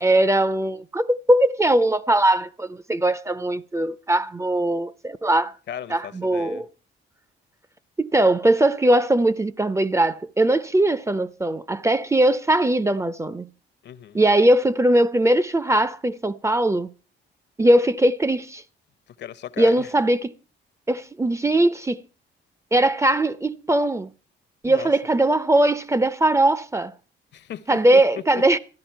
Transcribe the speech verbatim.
Era um. Como, como é que é uma palavra quando você gosta muito? Carbo. Sei lá. Cara, eu não faço ideia. Carbo. Então, pessoas que gostam muito de carboidrato. Eu não tinha essa noção, até que eu saí da Amazônia. Uhum. E aí eu fui pro meu primeiro churrasco em São Paulo e eu fiquei triste. Porque era só E eu não carne. sabia que. Eu... Gente, era carne e pão. E eu falei, Nossa. cadê o arroz? Cadê a farofa? Cadê, cadê?